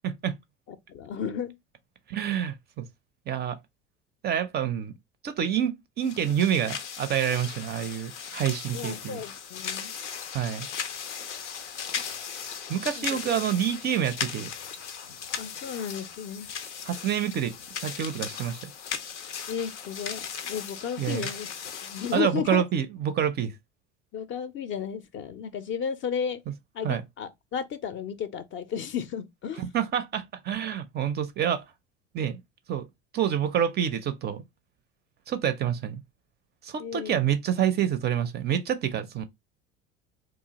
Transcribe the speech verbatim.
だから。そうっす。いや、だからやっぱ、うん、ちょっと陰、陰キャに夢が与えられましたね。ああいう配信系っね、ていう。そうですね。はい。昔僕あの ディーティーエム やってて、あ、そうなんですね。初音ミクで作曲とかしてましたよ。え、すごい。え、ボカロ いや P いや。じゃないですか。あ、だからボカロ P、ボカロ P です。ボカロ P じゃないですか。なんか自分それそうっすあげ、はい。あ、上がってたの見てたタイプですよ。本当ですか。いや、ね、そう、当時ボカロ P でちょっと、ちょっとやってましたね。その時はえめっちゃ再生数取れましたね。めっちゃっていうか、その、